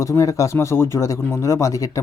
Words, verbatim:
প্রথমে একটা কাসমা সবুজ জোড়া দেখুন বন্ধুরা, বাঁদিকেরটা